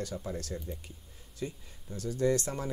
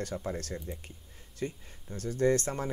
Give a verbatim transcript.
desaparecer de aquí, ¿sí? Entonces de esta manera